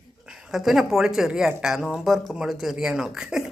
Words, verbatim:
കത്തുവിനെ poly ചെറിയ കേട്ടാ, നോമ്പ് തുറക്കുമ്പോൾ ചെറിയ നോക്ക്.